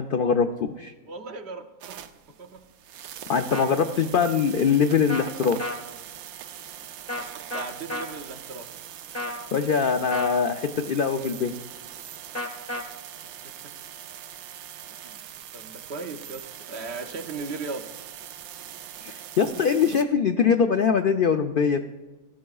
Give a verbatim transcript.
انت ما جربتوش والله جربت. انت ما جربتش بقى الليفل الاحترافي. باشا انا حته تقيله قوي في البيت. طب ده كويس يا اسطى. شايف ان دي رياضه يا اسطى؟ ايه اللي شايف ان دي رياضه؟ ما ليها ميداليه اولمبيه.